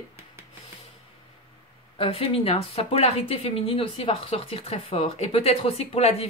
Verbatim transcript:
euh, féminin. Sa polarité féminine aussi va ressortir très fort. Et peut-être aussi que pour la diva,